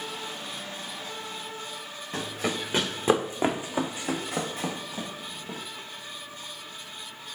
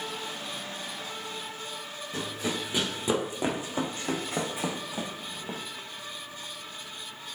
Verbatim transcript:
(no speech)